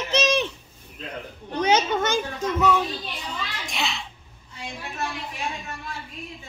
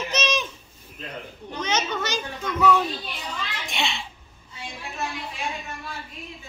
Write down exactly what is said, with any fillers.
Gue kuhin tuh.